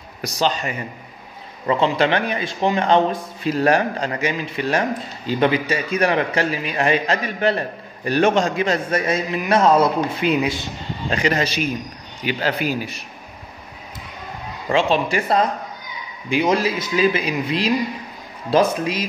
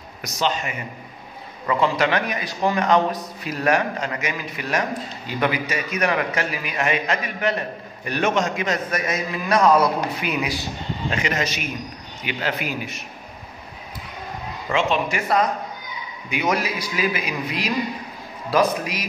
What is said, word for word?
الصح هنا. رقم ثمانية ich komme aus فنلاند، انا جاي من فنلاند، يبقى بالتاكيد انا بتكلم ايه اهي ادي البلد. اللغه هتجيبها ازاي اهي منها على طول فينش اخرها شين يبقى فينش. رقم تسعة بيقول لي ich lebe in Wien das liegt